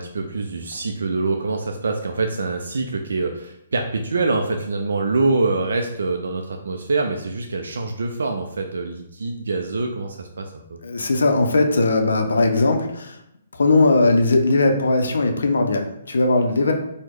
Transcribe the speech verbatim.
un petit peu plus du cycle de l'eau. Comment ça se passe? En fait, c'est un cycle qui est euh, perpétuel. En fait, finalement, l'eau euh, reste dans notre atmosphère, mais c'est juste qu'elle change de forme. En fait, euh, liquide, gazeux, comment ça se passe un peu? C'est ça, en fait, euh, bah, par exemple, prenons euh, les- l'évaporation est primordiale. Tu vas avoir de l'éva-